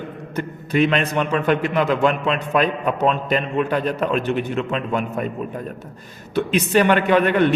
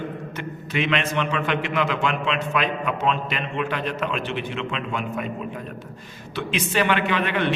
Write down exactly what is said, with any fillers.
Three minus one point five कितना होता है, one point five upon ten volt आ जाता है, और जो कि zero point one five volt आ जाता है। तो इससे हमारा क्या हो जाएगा,